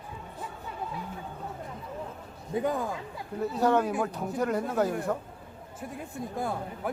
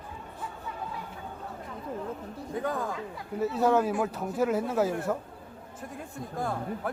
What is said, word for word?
내가 근데 이 사람이 뭘 통제를 했는가 여기서? 채택했으니까